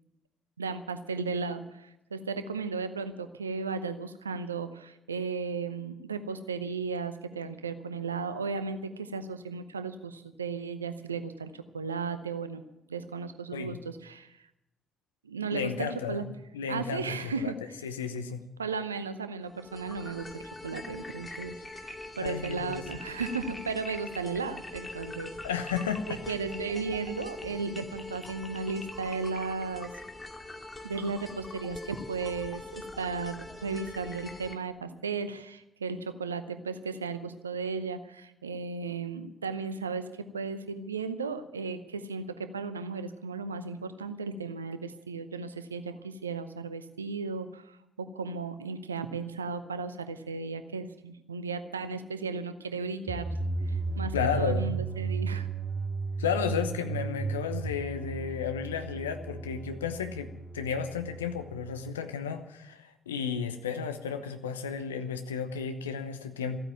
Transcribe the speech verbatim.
la pastel de helado. Entonces te recomiendo de pronto que vayas buscando eh, reposterías que tengan que ver con helado, obviamente que se asocie mucho a los gustos de ella, si le gusta el chocolate, o bueno, desconozco sus Uy, gustos. ¿No le le gusta el chocolate? encanta, le Ah, sí. encanta el chocolate. Sí, sí, sí, sí. Por lo menos a mí en lo personal no me gusta el chocolate, entonces por ese lado no. Pero me gusta el helado, entonces si quieres ve viendo, el, de pronto hacen una lista de las, de las reposterías que puedes estar revisando en tema de pastel, que el chocolate pues que sea el gusto de ella. Eh, también sabes que puedes ir viendo, eh, que siento que para una mujer es como lo más importante el tema del vestido. Yo no sé si ella quisiera usar vestido o como en qué ha pensado para usar ese día, que es un día tan especial, uno quiere brillar más que todo el Claro, mundo ese día. claro, sabes que me, me acabas de, de abrir la realidad porque yo pensé que tenía bastante tiempo, pero resulta que no. Y espero, espero que se pueda hacer el, el vestido que ella quiera en este tiempo.